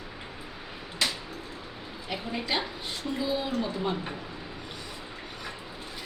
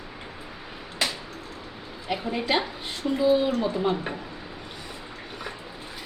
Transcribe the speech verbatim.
এখন এটা সুন্দর মতো মাখবো।